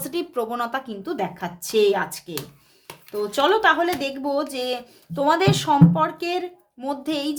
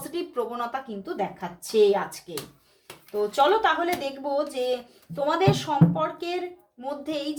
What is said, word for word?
Positive প্রবণতা কিন্তু দেখাচ্ছে আজকে। তো চলো তাহলে দেখবো যে তোমাদের সম্পর্কের মধ্যে এই